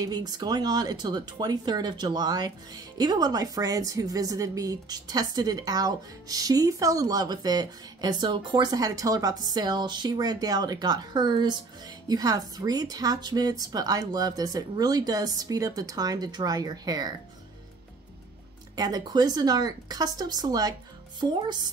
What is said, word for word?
savings going on until the twenty-third of July. Even one of my friends who visited me tested it out. She fell in love with it. And so of course I had to tell her about the sale. She ran down and got hers. You have three attachments, but I love this. It really does speed up the time to dry your hair. And the Cuisinart Custom Select four